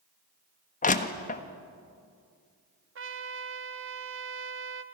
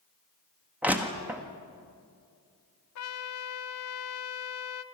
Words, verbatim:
(no speech)